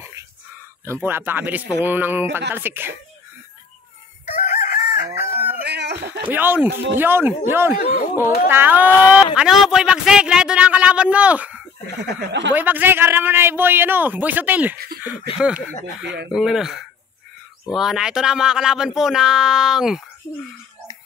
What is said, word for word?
Ayan po, napakabilis po ng pagtalsik. Yun! Yun! Yun! O, tao! Ano, Boy Bagsik? Lahat doon ang kalaban mo! Boy Bagsik, ara naman ay Boy, ano, Boy Sutil! Ano? Wow, na ito na mga kalaban po ng